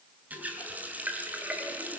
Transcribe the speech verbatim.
(no speech)